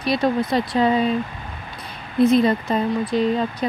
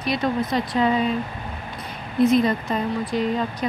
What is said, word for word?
ये तो बस अच्छा है, इजी लगता है मुझे। आपकी